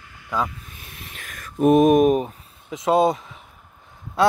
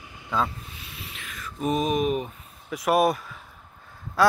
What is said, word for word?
tá? O pessoal...